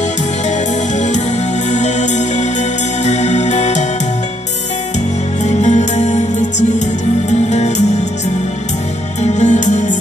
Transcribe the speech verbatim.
(no speech)